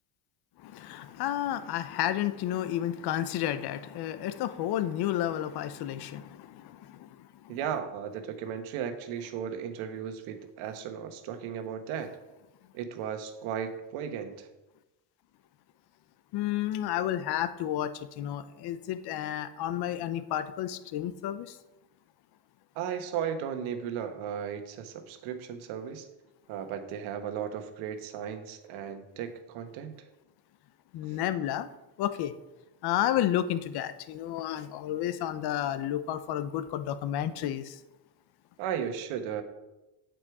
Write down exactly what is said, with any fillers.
Uh, I hadn't, you know, even considered that. Uh, it's a whole new level of isolation. Yeah, uh, the documentary actually showed interviews with astronauts talking about that. It was quite poignant. Hmm, I will have to watch it. You know, is it uh, on my any particular streaming service? I saw it on Nebula. Uh, it's a subscription service, uh, but they have a lot of great science and tech content. Nemla. Okay, I will look into that. You know, I'm always on the lookout for a good co- documentaries. Ah, you should. Uh,